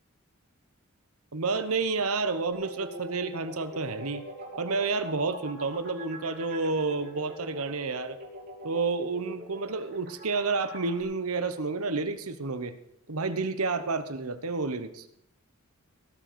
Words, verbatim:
मैं नहीं यार, वो अब नुसरत फतेह अली खान साहब तो है नहीं। पर मैं यार बहुत सुनता हूँ, मतलब उनका जो बहुत सारे गाने हैं यार, तो उनको मतलब उसके अगर आप मीनिंग वगैरह सुनोगे ना, लिरिक्स ही सुनोगे तो भाई दिल के आर पार चले जाते हैं वो लिरिक्स।